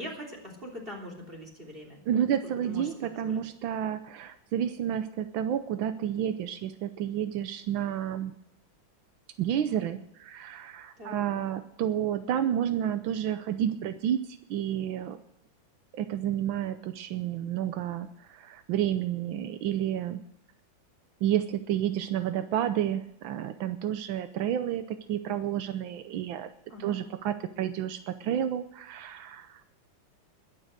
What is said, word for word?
ехать, а сколько там можно провести время? Ну, это целый день, потому что в зависимости от того, куда ты едешь. Если ты едешь на гейзеры, а, то там можно тоже ходить, бродить, и это занимает очень много времени. Или если ты едешь на водопады, там тоже трейлы такие проложены, и ага. тоже пока ты пройдешь по трейлу,